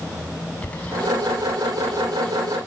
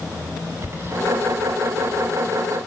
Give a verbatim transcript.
(no speech)